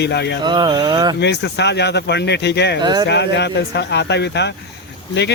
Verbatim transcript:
आ गया था। मैं इसके साथ जाता था पढ़ने, ठीक है, साथ जाता आता भी था, लेकिन